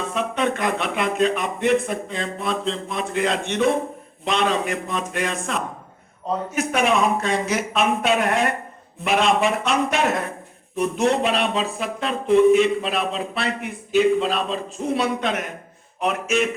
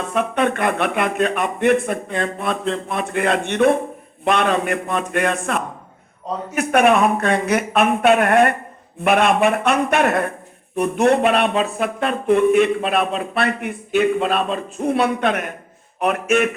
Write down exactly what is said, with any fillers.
सत्तर का घटा के आप देख सकते हैं, पांच में पांच गया जीरो, बारह में पांच गया सात, और इस तरह हम कहेंगे अंतर है बराबर अंतर है, तो दो बराबर सत्तर, तो एक बराबर पैंतीस, एक बराबर छूम अंतर है और एक